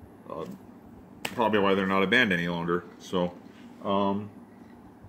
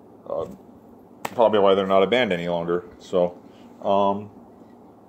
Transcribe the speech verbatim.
Uh, probably why they're not a band any longer. So, um,